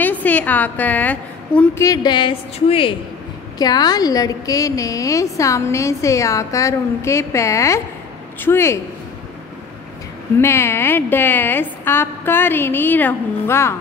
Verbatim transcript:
से आकर उनके डैश छुए। क्या लड़के ने सामने से आकर उनके पैर छुए। मैं डैश आपका ऋणी रहूँगा।